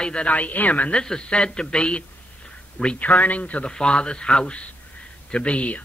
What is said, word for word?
that I am. And this is said to be returning to the Father's house, to be